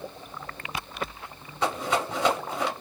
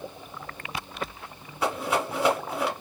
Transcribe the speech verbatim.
(no speech)